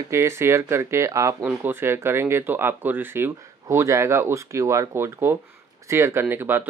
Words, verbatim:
के शेयर करके आप उनको शेयर करेंगे तो आपको रिसीव हो जाएगा उस क्यू आर कोड को शेयर करने के बाद।